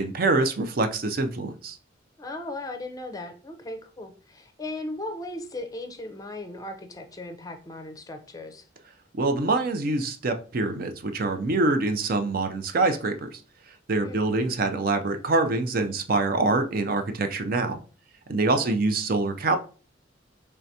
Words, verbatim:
in Paris reflects this influence. Oh, wow, I didn't know that. Okay, cool. In what ways did ancient Mayan architecture impact modern structures? Well, the Mayans used step pyramids, which are mirrored in some modern skyscrapers. Their Hmm. buildings had elaborate carvings that inspire art in architecture now. And they also used solar cal-